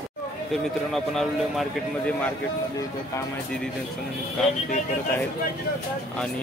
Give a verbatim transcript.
तर मित्रांनो आपण आलेलो मार्केटमध्ये मार्केटमध्ये जो काम आहे दीदी त्यांचं काम ते करत आहेत आणि